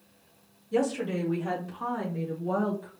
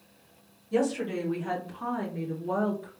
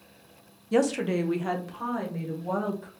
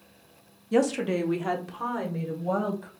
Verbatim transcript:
Yesterday we had pie made of wild